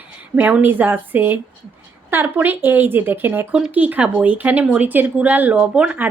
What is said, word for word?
Mayonnaise আছে। তারপরে এই যে দেখেন এখন কি খাবো, এখানে মরিচের গুঁড়া, লবণ আর